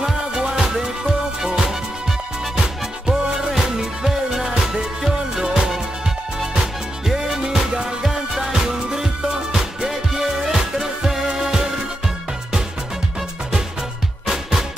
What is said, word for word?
Agua de coco corre en mis venas de cholo y en mi garganta hay un grito que quiere crecer.